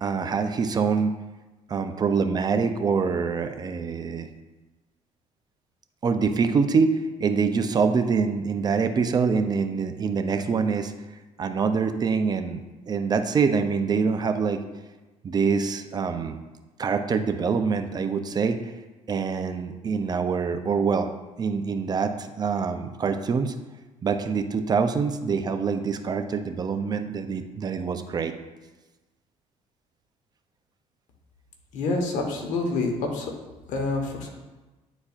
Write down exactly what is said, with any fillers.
uh, had his own um, problematic or uh, or difficulty, and they just solved it in, in that episode, and in, in the next one is another thing, and and that's it. I mean, they don't have like this um, character development, I would say. And in our, or well, in in that um, cartoons back in the two thousands, they have like this character development that it that it was great. Yes, absolutely. Abs- uh, for